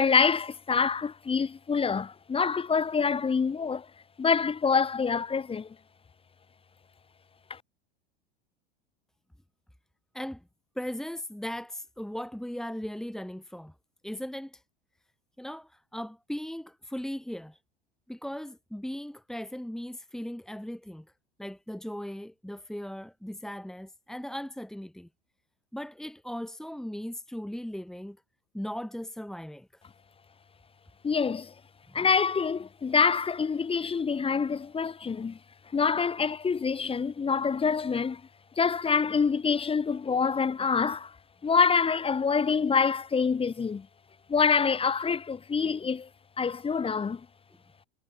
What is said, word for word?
Their lives start to feel fuller, not because they are doing more, but because they are present. And presence, that's what we are really running from, isn't it? You know, uh, being fully here. Because being present means feeling everything, like the joy, the fear, the sadness, and the uncertainty. But it also means truly living, not just surviving. Yes, and I think that's the invitation behind this question. Not an accusation, not a judgment, just an invitation to pause and ask, what am I avoiding by staying busy? What am I afraid to feel if I slow down?